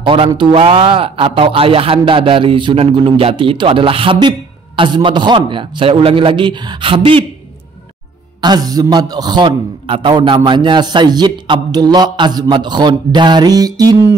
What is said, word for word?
orang tua atau ayahanda dari Sunan Gunung Jati itu adalah Habib Azmat Khan ya. Saya ulangi lagi, Habib Azmat Khan atau namanya Sayyid Abdullah Azmat Khan dari Indonesia.